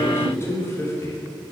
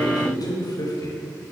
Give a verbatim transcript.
two fifty.